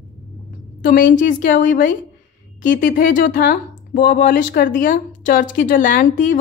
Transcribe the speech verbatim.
तो मेन चीज़ क्या हुई भाई कि तिथे जो था वो अबॉलिश कर दिया, चर्च की जो लैंड थी